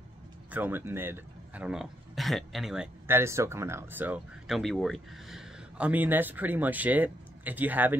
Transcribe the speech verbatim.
film it mid. I don't know. Anyway, that is still coming out, so don't be worried. I mean, that's pretty much it. If you have any